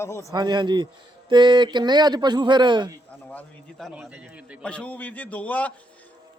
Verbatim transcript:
ਹਾਂਜੀ ਹਾਂਜੀ ਤੇ ਕਿੰਨੇ ਅੱਜ ਪਸ਼ੂ ਫਿਰ? ਧੰਨਵਾਦ ਵੀਰ ਜੀ, ਧੰਨਵਾਦ ਜੀ। ਪਸ਼ੂ ਵੀਰ ਜੀ ਦੋ ਆ,